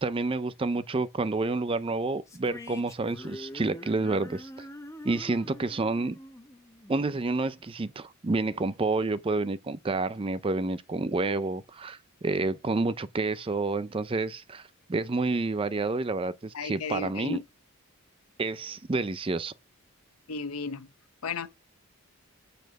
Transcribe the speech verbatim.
También me gusta mucho cuando voy a un lugar nuevo ver cómo saben sus chilaquiles verdes. Y siento que son un desayuno exquisito. Viene con pollo, puede venir con carne, puede venir con huevo, eh, con mucho queso. Entonces es muy variado y la verdad es Ay, que qué para divino, mí es delicioso. divino. Bueno,